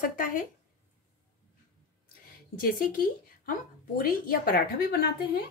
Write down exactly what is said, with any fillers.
सकता है। जैसे कि हम पूरी या पराठा भी बनाते हैं